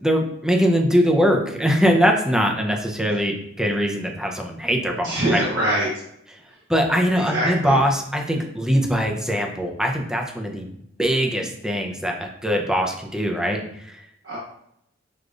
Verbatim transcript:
they're making them do the work, and that's not a necessarily good reason to have someone hate their boss, right? Right. But I you know, a good Exactly. boss, I think, leads by example. I think that's one of the biggest things that a good boss can do, right?